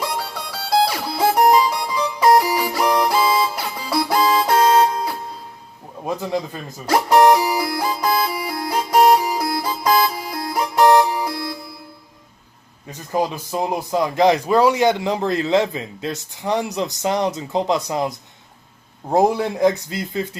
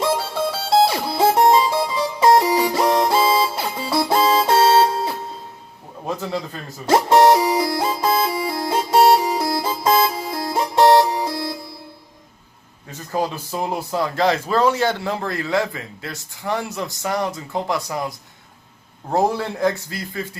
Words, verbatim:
What's another famous one? This is called the solo sound. Guys, we're only at number eleven. There's tons of sounds and compas sounds. Roland X V fifty